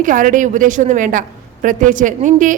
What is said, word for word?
എനിക്ക് ആരുടെയും ഉപദേശമൊന്നും വേണ്ട, പ്രത്യേകിച്ച് നിന്റെ